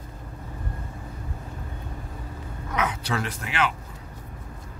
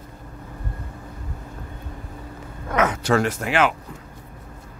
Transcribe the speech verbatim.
Ah, turn this thing out.